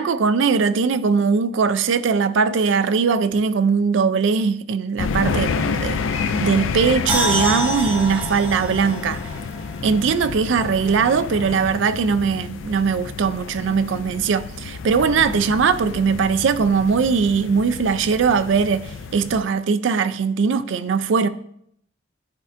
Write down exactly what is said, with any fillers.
blanco con negro, tiene como un corset en la parte de arriba que tiene como un doblez en la parte de- del pecho, digamos, y una falda blanca. Entiendo que es arreglado, pero la verdad que no me, no me gustó mucho, no me convenció. Pero bueno, nada, te llamaba porque me parecía como muy, muy flashero a ver estos artistas argentinos que no fueron.